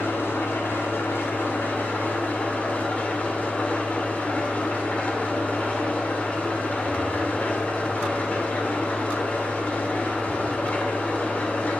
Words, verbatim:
(no speech)